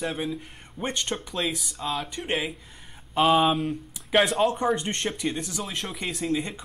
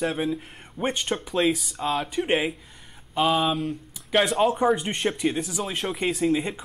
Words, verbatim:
seven, which took place uh, today. Um, guys, all cards do ship to you. This is only showcasing the hit